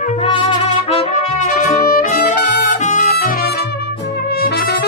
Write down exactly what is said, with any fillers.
(no speech)